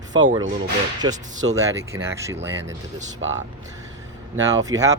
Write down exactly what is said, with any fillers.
forward a little bit just so that it can actually land into this spot. Now, if you happen